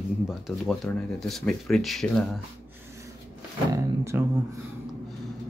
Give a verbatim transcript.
bottled water na ito. Tapos may fridge sila. And so